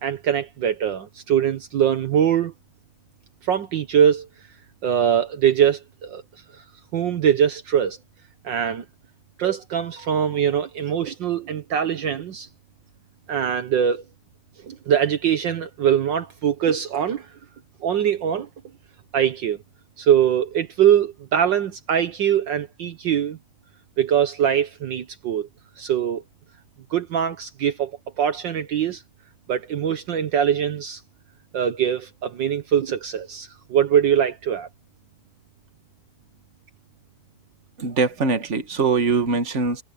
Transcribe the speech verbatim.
and connect better. Students learn more from teachers uh, they just uh, whom they just trust. And trust comes from you know emotional intelligence. And uh, the education will not focus on only on I Q. So it will balance I Q and E Q, because life needs both. So good marks give op- opportunities, but emotional intelligence uh, give a meaningful success. What would you like to add? Definitely. So you mentioned